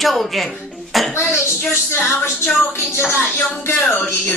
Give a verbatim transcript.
told you. Well, it's just that I was talking to that young girl you